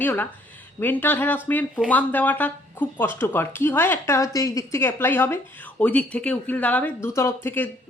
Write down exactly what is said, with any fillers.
নিও না। Mental harassment প্রমাণ দেওয়াটা খুব কষ্টকর। কি হয়, একটা হয়তো এই দিক থেকে অ্যাপ্লাই হবে, ওই দিক থেকে উকিল দাঁড়াবে, দু তরফ থেকে